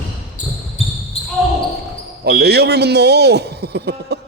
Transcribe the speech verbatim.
아 레이업을 못 넣어.